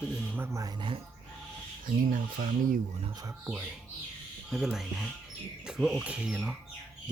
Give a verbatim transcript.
อื่นมากมายนะฮะอันนี้นางฟ้าไม่อยู่นางฟ้าป่วยไม่เป็นไรนะฮะถือว่าโอเคเนาะ